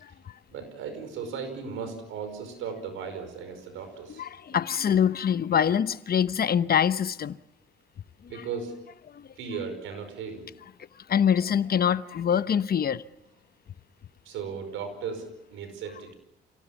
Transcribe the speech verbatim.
But I think society must also stop the violence against the doctors Absolutely. Violence breaks the entire system, because fear cannot heal. and medicine cannot work in fear. So doctors need safety too.